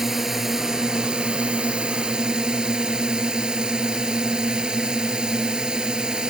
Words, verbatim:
(no speech)